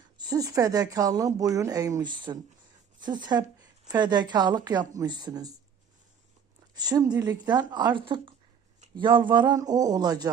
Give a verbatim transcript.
Siz fedakarlığın boyun eğmişsin. Siz hep fedakarlık yapmışsınız. Şimdilikten artık yalvaran o olacak.